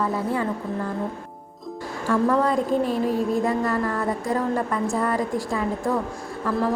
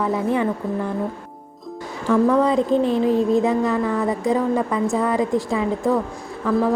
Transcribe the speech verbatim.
అని అనుకున్నాను. అమ్మవారికి నేను ఈ విధంగా నా దగ్గర ఉన్న పంచహారతి స్టాండ్తో అమ్మవారి